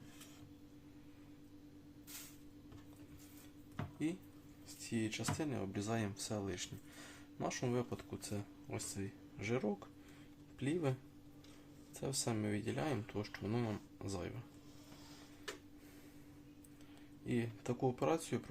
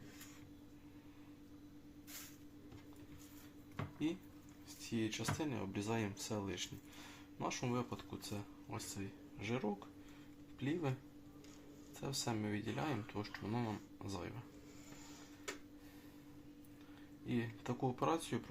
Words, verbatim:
І з цієї частини обрізаємо все лишнє. В нашому випадку це ось цей жирок, пліви. Це все ми виділяємо, тому що воно нам зайве. І таку операцію